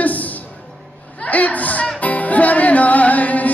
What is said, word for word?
It's very nice.